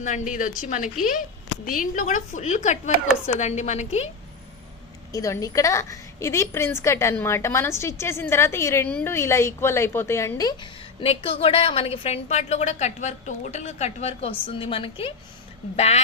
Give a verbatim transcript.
ఇది వచ్చి మనకి దీంట్లో కూడా ఫుల్ కట్ వర్క్ వస్తుందండి మనకి. ఇదండి ఇక్కడ ఇది ప్రిన్స్ కట్ అన్నమాట. మనం స్టిచ్ చేసిన తర్వాత ఈ రెండు ఇలా ఈక్వల్ అయిపోతాయండి. నెక్ కూడా మనకి ఫ్రంట్ పార్ట్లో కూడా కట్ వర్క్, టోటల్గా కట్ వర్క్ వస్తుంది మనకి. బ్యాక్